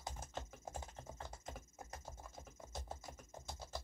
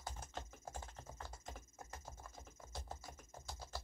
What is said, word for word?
(no speech)